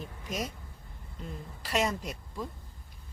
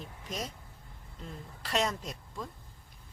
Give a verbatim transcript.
잎에 음, 하얀 백분